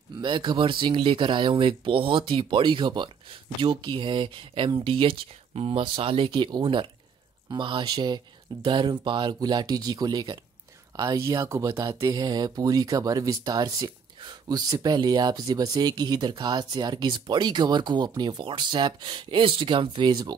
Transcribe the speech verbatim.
मैं खबर सिंह लेकर आया हूँ एक बहुत ही बड़ी खबर, जो कि है एमडीएच मसाले के ओनर महाशय धर्मपाल गुलाटी जी को लेकर। आइए आपको बताते हैं पूरी खबर विस्तार से। उससे पहले आपसे बस एक ही दरखास्त है यार कि इस बड़ी खबर को अपने व्हाट्सएप, इंस्टाग्राम, फेसबुक